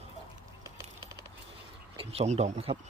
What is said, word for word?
เข็มสองดอกนะครับ